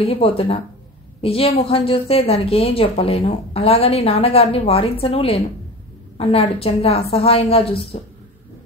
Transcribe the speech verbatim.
తిరిగిపోతున్నా. విజయ ముఖం చూస్తే దానికి ఏం చెప్పలేను, అలాగని నాన్నగారిని వారించనూ లేను అన్నాడు చంద్ర అసహాయంగా చూస్తూ.